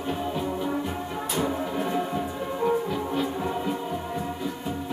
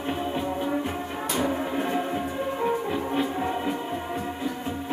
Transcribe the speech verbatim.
(no speech)